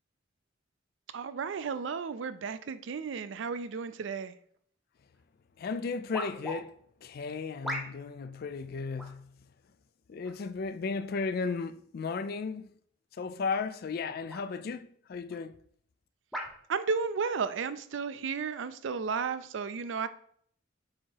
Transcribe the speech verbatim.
All right, hello, we're back again. How are you doing today? I'm doing pretty good, Kay. I'm doing a pretty good. It's a, been a pretty good morning so far. So yeah, and how about you? How you doing? I'm doing well. I'm still here. I'm still alive. So, you know, I